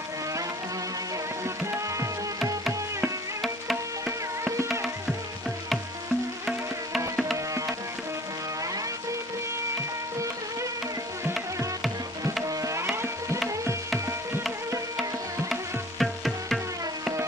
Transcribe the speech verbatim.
(no speech)